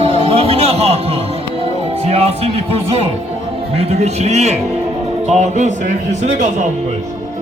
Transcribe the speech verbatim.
Möminə Hatun, siyasi nüfuzu, müdrikliği, halkın sevgisini kazanmış.